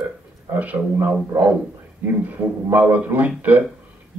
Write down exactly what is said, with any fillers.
A la un altre ou, informar la truita